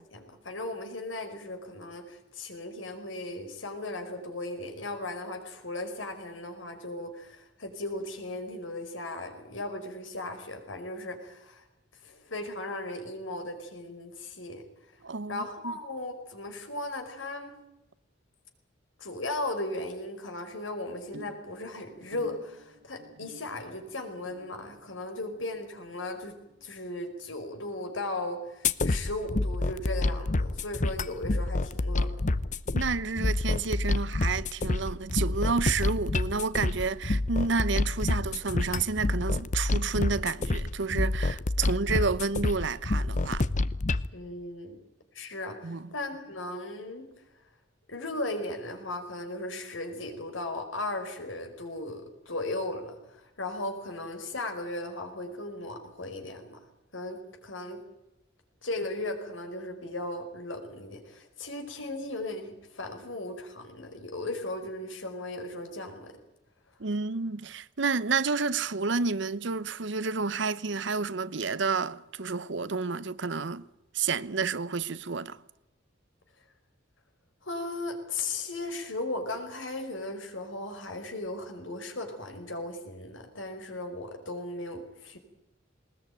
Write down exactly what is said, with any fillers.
天吧。反正我们现在就是可能晴天会相对来说多一点，要不然的话，除了夏天的话，就它几乎天天都在下雨，要不就是下雪，反正就是非常让人 emo 的天气。然哦，后怎么说呢？它主要的原因可能是因为我们现在不是很热，它一下雨就降温嘛，可能就变成了就就是九度到十五度，就是这个样子。所以说有的时候还挺冷。那这个天气真的还挺冷的，九度到十五度，那我感觉那连初夏都算不上，现在可能初春的感觉，就是从这个温度来看的话，嗯，是啊，嗯，但可能热一点的话，可能就是十几度到二十度左右了。然后可能下个月的话会更暖和一点吧，可能可能这个月可能就是比较冷一点。其实天气有点反复无常的，有的时候就是升温，有的时候降温。嗯，那那就是除了你们就是出去这种 hiking，还有什么别的就是活动吗？就可能闲的时候会去做的。啊，其实我刚开学的时候还是有很多社团招新的，但是我都没有去